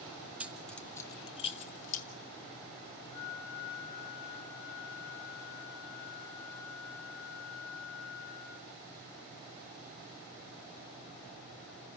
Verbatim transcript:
(no speech)